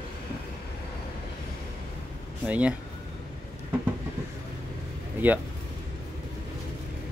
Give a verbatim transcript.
Vậy nha. Bây giờ